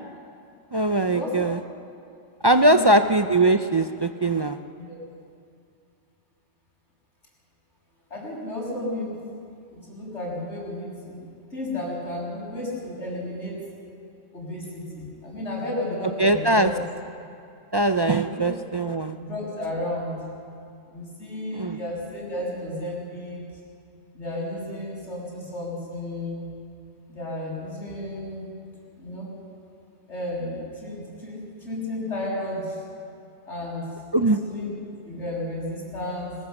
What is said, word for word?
Oh my god. I'm just happy the way she's looking now. I think we also need to look at the way we need to things that we can do, ways to eliminate obesity. I mean, I've heard of a lot of Okay, that's drugs, that's an interesting one. drugs around. You see, they are saying there's Ozempic, they are using something, something, they are using, you know, um, treat, treat, treating thyroid and insulin um, resistance